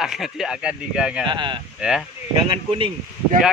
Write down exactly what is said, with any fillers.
Nanti akan digangan. Uh -uh. Ya. Gangan kuning. Gangan